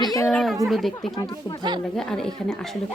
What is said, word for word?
গুলো দেখতে কিন্তু খুব ভালো লাগে। আর এখানে আসলে